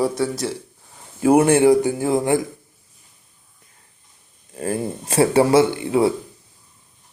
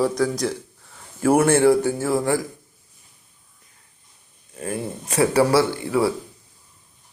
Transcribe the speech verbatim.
ഇരുപത്തഞ്ച് ജൂൺ ഇരുപത്തഞ്ച് മുതൽ സെപ്റ്റംബർ ഇരുപത്